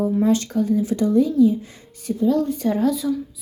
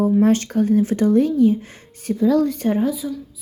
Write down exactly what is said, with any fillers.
Мешкали в долині, зібралися разом